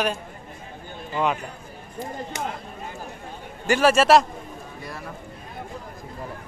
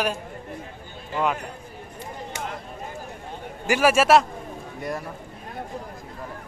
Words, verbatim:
అట్లా దీంట్లో జత లేదన్నా